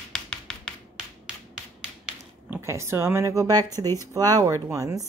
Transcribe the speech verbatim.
Okay, so I'm going to go back to these flowered ones.